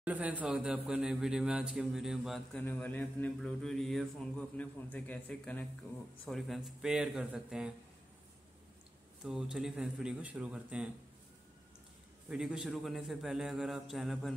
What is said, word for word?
Hello friends, स्वागत है आपका नई वीडियो में। आज की हम वीडियो में बात करने वाले हैं अपने ब्लूटूथ ईयरफोन को अपने फ़ोन से कैसे कनेक्ट सॉरी फ्रेंड्स पेयर कर सकते हैं। तो चलिए फ्रेंड्स वीडियो को शुरू करते हैं। वीडियो को शुरू करने से पहले अगर आप चैनल पर